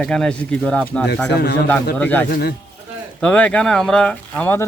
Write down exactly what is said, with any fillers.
এখানে এসে কি করে আপনার টাকা পয়সা দান করা যায়। তবে এখানে আমরা আমাদের